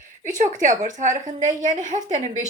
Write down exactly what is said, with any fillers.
Üç oktyabr tarixində, yəni həftənin beşinci